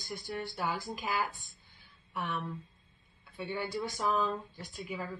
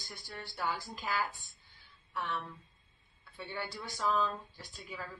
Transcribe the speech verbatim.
sisters, dogs and cats. Um, I figured I'd do a song just to give everybody